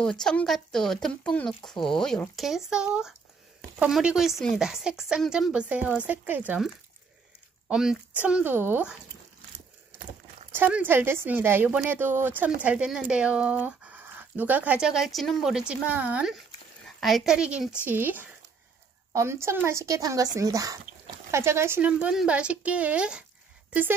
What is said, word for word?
청갓도 듬뿍 넣고 이렇게 해서 버무리고 있습니다. 색상 좀 보세요. 색깔 좀 엄청도 참 잘 됐습니다. 이번에도 참 잘 됐는데요. 누가 가져갈지는 모르지만 알타리 김치 엄청 맛있게 담갔습니다. 가져가시는 분 맛있게 드세요.